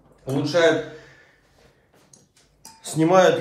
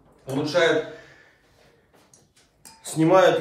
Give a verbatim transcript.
улучшают, снимают